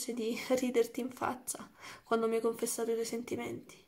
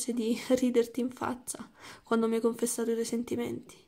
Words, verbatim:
di riderti in faccia quando mi hai confessato i tuoi sentimenti.